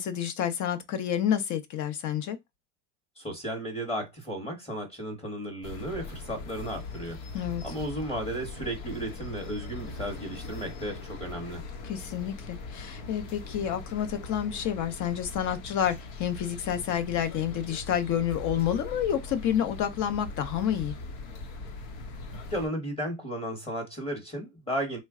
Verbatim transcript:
dijital sanat kariyerini nasıl etkiler sence? Sosyal medyada aktif olmak sanatçının tanınırlığını ve fırsatlarını arttırıyor. Evet, Ama uzun vadede sürekli üretim ve özgün bir tarz geliştirmek de çok önemli. kesinlikle. Eee, peki aklıma takılan bir şey var. Sence sanatçılar hem fiziksel sergilerde hem de dijital görünür olmalı mı yoksa birine odaklanmak daha mı iyi? İki alanı birden kullanan sanatçılar için daha gen-